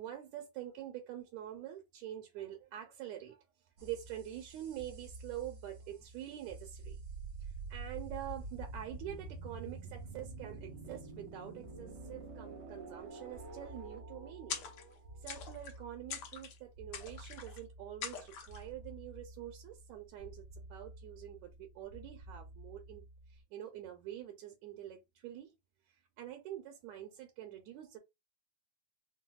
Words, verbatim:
Once this thinking becomes normal, change will accelerate. This transition may be slow, but it's really necessary. And uh, the idea that economic success can exist without excessive com- consumption is still new to many. Circular economy proves that innovation doesn't always require the new resources. Sometimes it's about using what we already have more in, you know, in a way which is intellectually. And I think this mindset can reduce the